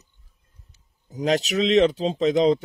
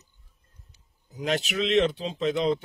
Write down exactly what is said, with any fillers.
naturally earthworm पैदा होता